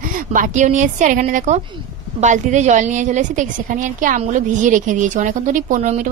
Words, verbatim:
বাটিও নিয়ে এসেছি। আর এখানে দেখো বালতিতে জল নিয়ে চলে এসেছি, সেখানে আর কি আমগুলো ভিজিয়ে রেখে দিয়েছি অনেকক্ষণ ধরে, পনেরো মিনিট